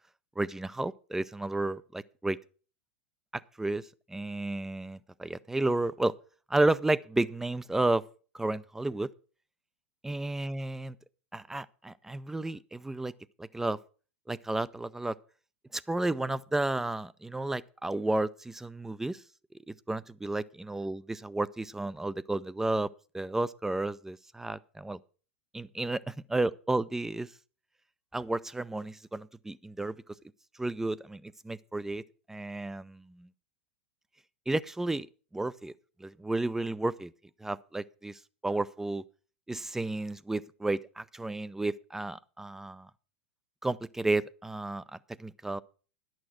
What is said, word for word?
Regina Hall. There is another like great actress, and Tataya Taylor. Well, a lot of like big names of current Hollywood, and I I, I I really I really like it, like a lot, like a lot, a lot, a lot. It's probably one of the you know like award season movies. It's going to be like you know this award season, all the Golden Globes, the Oscars, the SAG, and well, in in all all these award ceremonies is going to be in there because it's really good. I mean, it's made for it, and it actually worth it, like really really worth it. It have like these powerful scenes with great acting, with uh, uh complicated uh uh, technical